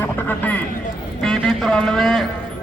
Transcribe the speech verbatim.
ਗੱਡੀ P B ਤਰਾਨਵੇਂ